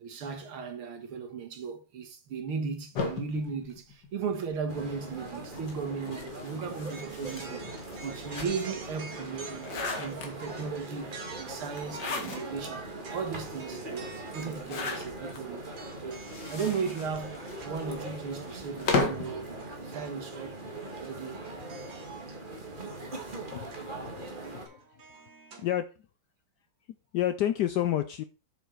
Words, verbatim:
research and uh, development. You know, is they need it. They really need it. Even federal government need it. State government need it. Local government also need it. It will really help you know, in, in technology, in science, and education. All these things putting together is important. So I don't know if you have one or two things to say before we time is up already. Yeah, yeah. Thank you so much.